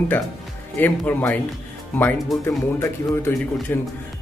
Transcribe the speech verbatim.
মনটা, M for mind, mind বলতে মনটা কিভাবে তৈরি করছেন